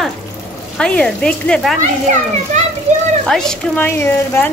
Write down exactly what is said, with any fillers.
Hayır bekle ben biliyorum. Ben biliyorum. Aşkım hayır ben